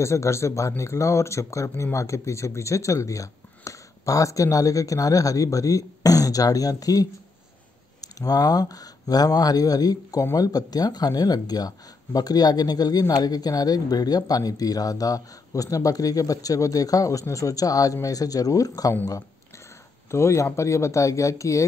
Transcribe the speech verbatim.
जैसे घर से बाहर निकला और छिपकर अपनी माँ के पीछे पीछे चल दिया। पास के नाले के किनारे हरी भरी झाड़ियाँ थी, वहाँ वह वहाँ हरी हरी कोमल पत्तियाँ खाने लग गया। बकरी आगे निकल गई। नाले के किनारे एक भेड़िया पानी पी रहा था। उसने बकरी के बच्चे को देखा। उसने सोचा आज मैं इसे ज़रूर खाऊंगा। तो यहाँ पर यह बताया गया कि एक